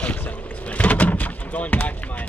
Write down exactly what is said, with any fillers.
Going back to my